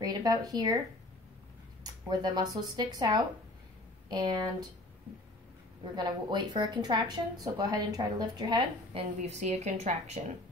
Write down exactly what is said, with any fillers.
right about here where the muscle sticks out, and we're going to wait for a contraction. So go ahead and try to lift your head, and we see a contraction.